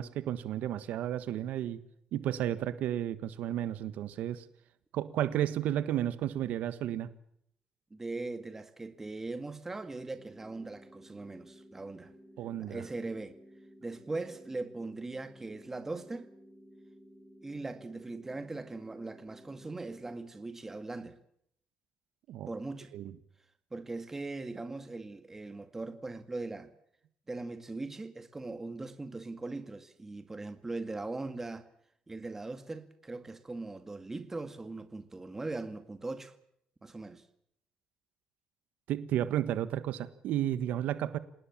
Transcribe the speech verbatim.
que consumen demasiada gasolina y, y pues hay otra que consumen menos. Entonces, cu- ¿cuál crees tú que es la que menos consumiría gasolina? De, de las que te he mostrado, yo diría que es la Honda la que consume menos, la Honda, la Honda. S R B. Después le pondría que es la Duster y la que definitivamente la que, ma- la que más consume es la Mitsubishi Outlander, por Ok. mucho. Porque es que, digamos, el, el motor, por ejemplo, de la, de la Mitsubishi es como un dos punto cinco litros y, por ejemplo, el de la Honda y el de la Duster creo que es como dos litros o uno punto nueve al uno punto ocho, más o menos. Te, te iba a preguntar otra cosa. Y digamos la capa.